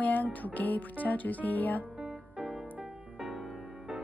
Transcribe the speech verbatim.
모양 두 개 붙여주세요.